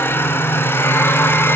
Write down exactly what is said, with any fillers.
(no speech)